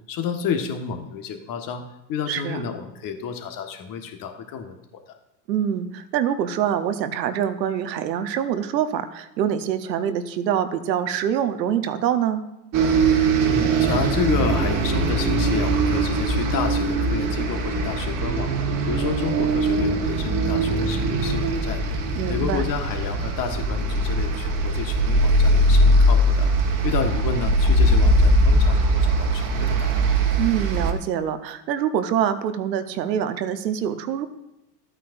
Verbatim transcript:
说到最凶猛有一些夸张，遇到争议是，呢，我们可以多查查权威渠道，会更稳妥的。嗯，那如果说啊，我想查证关于海洋生物的说法儿有哪些权威的渠道比较实用，容易找到呢？查这个海洋生物的信息啊，我们可以直接去大型的科研机构或者大学官网，比如说中国科学院或者是人民大学的生物系网站，美国国明白。家海洋和大气管理局这类全国际权威网站也是很靠谱的。遇到疑问呢，去这些网站通常能够找到权威的答案。嗯，了解了。那如果说啊，不同的权威网站的信息有出入，